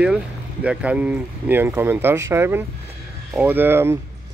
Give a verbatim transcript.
Der kann mir einen Kommentar schreiben oder